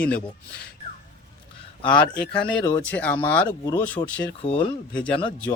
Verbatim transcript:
নেব। আর এখানে রয়েছে আমার গুঁড়ো সর্ষের খোল ভেজানো জল।